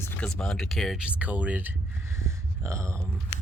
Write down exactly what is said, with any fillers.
because my undercarriage is coated. Um,